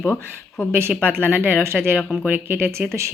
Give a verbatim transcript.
খুব বেশি পাতলা না, ঢেঁড়সটা যেরকম করে কেটেছি তো